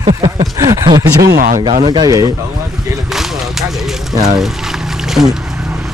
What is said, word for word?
Xuống mò cậu nó cá ghị. Rồi.